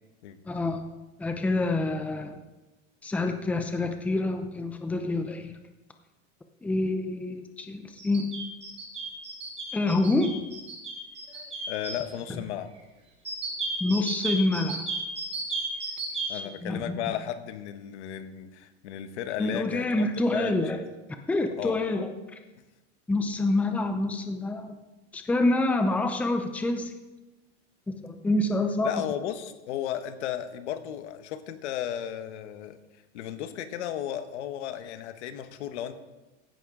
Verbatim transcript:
اه أنا كده سألت أسئلة كتيرة وكان فاضل لي قليل. إيه تشيلسي آه هجوم؟ آه لا، في نص الملعب. نص الملعب. انا بكلمك بقى على حد من ال... من ال... من الفرقه اللي هي كانت قدام التقال التقال نص الملعب نص الملعب. المشكلة إن أنا ما بعرفش أوي في تشيلسي. سألتني سؤال لا صعب. هو بص، هو انت برضو شفت انت ليفاندوسكي كده، هو هو يعني هتلاقيه مشهور لو انت